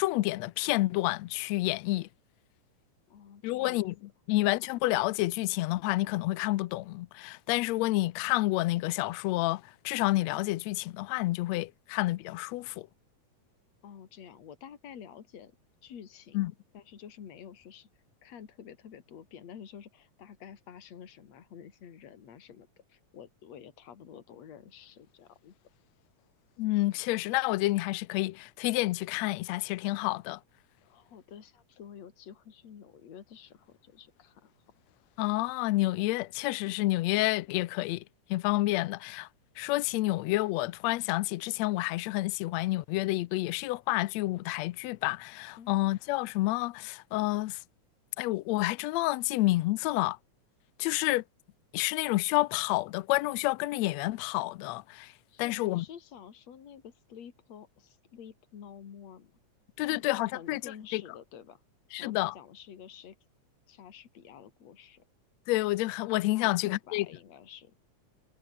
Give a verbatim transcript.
重点的片段去演绎。如这果你样子。你完全不了解剧情的话，你可能会看不懂。但是如果你看过那个小说，至少你了解剧情的话，你就会看得比较舒服。哦，这样，我大概了解剧情，嗯。但是就是没有说是看特别特别多遍，但是就是大概发生了什么，然后那些人呐、什么的，我我也差不多都认识这样子。嗯，确实，那我觉得你还是可以推荐你去看一下，其实挺好的。好的，下次我有机会去纽约的时候就去看好。哦，纽约确实是纽约也可以，挺方便的。说起纽约，我突然想起之前我还是很喜欢纽约的一个，也是一个话剧舞台剧吧，嗯，嗯、叫什么？呃，哎，我我还真忘记名字了，就是是那种需要跑的，观众需要跟着演员跑的，但是是我们你是想说那个 Sleep No Sleep No More 吗？对对对，好像对，就是沉浸这个，式的，对吧？然后它是的，讲的是一个谁莎士比亚的故事，对，我就很我挺想去看这个。旁白应该是。